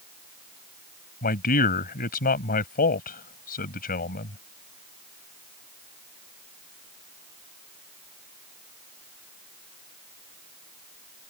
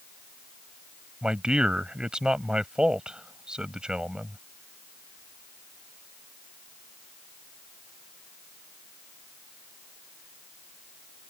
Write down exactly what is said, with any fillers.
"My dear, it's not my fault," said the gentleman.